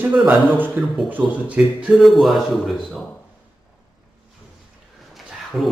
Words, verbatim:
식을 만족시키는 복소수 Z를 구하시오 그랬어.